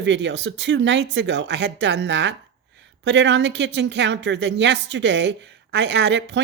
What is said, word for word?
video. So two nights ago, I had done that, put it on the kitchen counter. Then yesterday, I added zero point